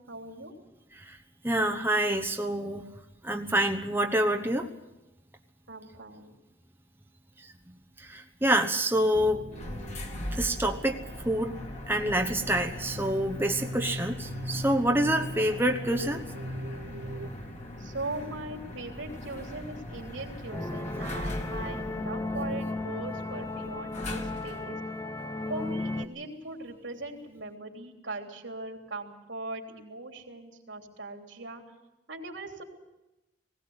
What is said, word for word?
How are you? Yeah, hi. So I'm fine. What about you? I'm fine. Yeah, so this topic food and lifestyle. So basic questions. So what is your favorite cuisine? So, my favorite cuisine is Indian cuisine, and my love for it goes far beyond just taste. For me, Indian food represents memory, culture, comfort, emotions, nostalgia, and even a